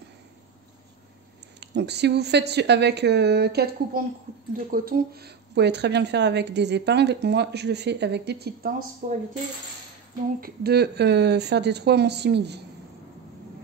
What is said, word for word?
Donc si vous faites avec euh, quatre coupons de, de coton, vous pouvez très bien le faire avec des épingles. Moi je le fais avec des petites pinces pour éviter donc de euh, faire des trous à mon simili.